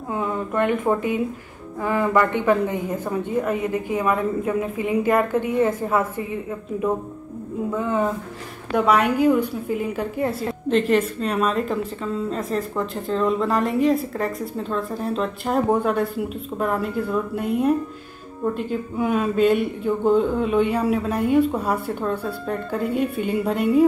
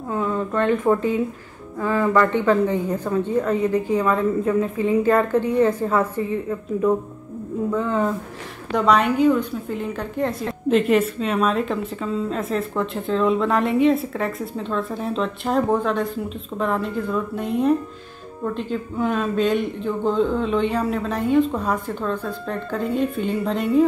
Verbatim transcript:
Twelve fourteen बाटी बन गई है समझिए। और ये देखिए हमारे जो हमने फिलिंग तैयार करी है, ऐसे हाथ से डो दबाएंगे और उसमें फिलिंग करके ऐसे देखिए इसमें हमारे कम से कम ऐसे इसको अच्छे से रोल बना लेंगे। ऐसे क्रैक्स इसमें थोड़ा सा रहें तो अच्छा है, बहुत ज़्यादा स्मूथ इसको बनाने की ज़रूरत नहीं है। रोटी की बेल जो लोइयाँ हमने बनाई हैं उसको हाथ से थोड़ा सा स्प्रेड करेंगे, फिलिंग भरेंगे।